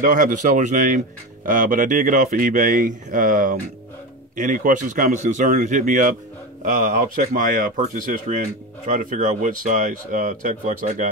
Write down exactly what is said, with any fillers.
Don't have the seller's name, uh, but I did get off of eBay. Um, any questions, comments, concerns, hit me up. Uh, I'll check my uh, purchase history and try to figure out what size uh, TechFlex I got.